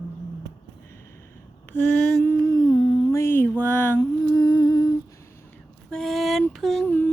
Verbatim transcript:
พึ่งไม่หวังแฟนพึ่ง